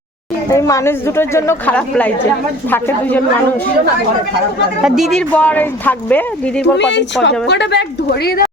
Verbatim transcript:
এই মানুষ দুটোর জন্য খারাপ লাগছে, থাকে দুজন মানুষ। দিদির বর থাকবে, দিদির বর কদিন পর যাবে।